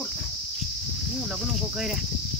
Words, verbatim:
હું લગ્ન કો કર્યા